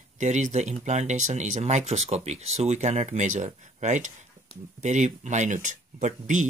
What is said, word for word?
there is the implantation is a microscopic, so we cannot measure, right? Very minute. But B,